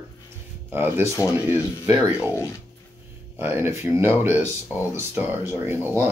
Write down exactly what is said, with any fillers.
Uh, this one is very old, uh, and if you notice, all the stars are in a line.